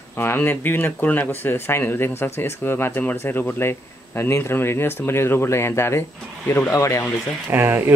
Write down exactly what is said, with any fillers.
हामीले विभिन्न कोरोनाको साइनहरु देख्न सक्छौं। यसको माध्यमबाट चाहिँ रोबोटलाई नियन्त्रणमा लिने। जस्तो मैले रोबोटलाई यहाँ दाबे, यो रोबोट अगाडि आउँदैछ।